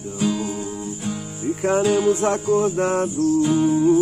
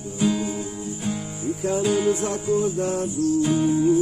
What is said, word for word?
Ficaremos acordados.